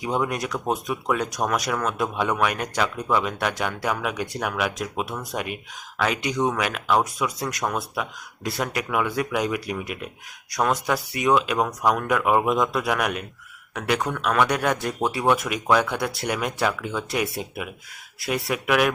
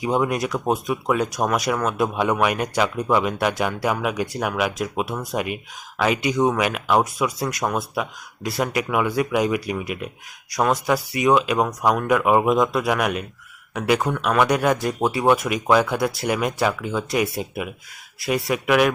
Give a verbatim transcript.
কিভাবে নিজেকে প্রস্তুত করলে ছ মাসের মধ্যে ভালো মাইনের চাকরি পাবেন তা জানতে আমরা গেছিলাম রাজ্যের প্রথম সারির আইটি হিউম্যান আউটসোর্সিং সংস্থা ডিসান টেকনোলজি প্রাইভেট লিমিটেডে। সংস্থার সিইও এবং ফাউন্ডার অর্ঘ্য দত্ত জানালেন, দেখুন আমাদের রাজ্যে প্রতি বছরই কয়েক হাজার ছেলেমেয়ের চাকরি হচ্ছে এই সেক্টরে। সেই সেক্টরের